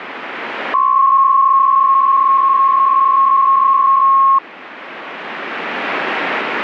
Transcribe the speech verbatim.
(no speech)